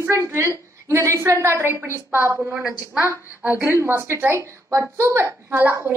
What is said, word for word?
different grill. நீங்க டிஃபரெண்டா try பண்ணி பாப்பணும்னு நினைச்சீங்கன்னா grill must try. But super நல்லா